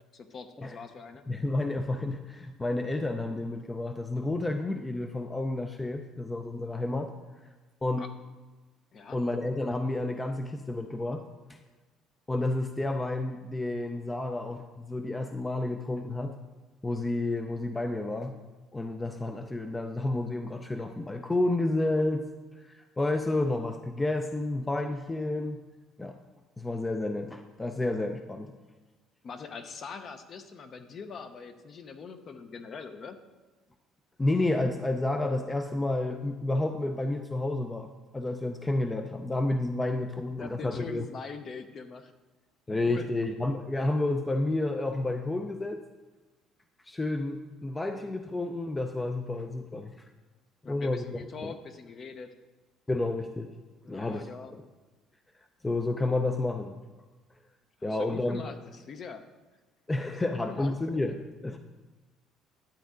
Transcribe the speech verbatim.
Sofort, was war es für eine? Meine, meine, meine Eltern haben den mitgebracht. Das ist ein roter Gutedel vom Augener Schäf. Das ist aus unserer Heimat. Und, ja. und meine Eltern haben mir eine ganze Kiste mitgebracht. Und das ist der Wein, den Sarah auch so die ersten Male getrunken hat, wo sie, wo sie bei mir war. Und das war natürlich, da haben wir uns eben gerade schön auf den Balkon gesetzt. Weißt du, noch was gegessen, Weinchen. Ja, das war sehr, sehr nett. Das ist sehr, sehr entspannt. Warte, als Sarah das erste Mal bei dir war, aber jetzt nicht in der Wohnung, sondern generell, oder? Nee, nee, als, als Sarah das erste Mal überhaupt mit bei mir zu Hause war. Also als wir uns kennengelernt haben. Da haben wir diesen Wein getrunken. Da habt ihr ein schönes Weindate gemacht. Richtig. Haben, ja, haben wir uns bei mir auf den Balkon gesetzt. Schön ein Weinchen getrunken. Das war super, super. Wir haben ein bisschen getalkt, ein bisschen geredet. Genau, richtig. Ja, das, ja. So, so kann man das machen. Ja, und dann, das ist ja. Hat funktioniert.